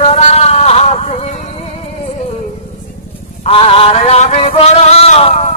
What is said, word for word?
আর আমি বড়